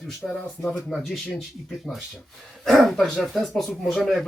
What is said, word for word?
już teraz, nawet na dziesięć i piętnaście. Także w ten sposób możemy jakby